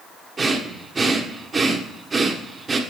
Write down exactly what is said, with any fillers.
(no speech)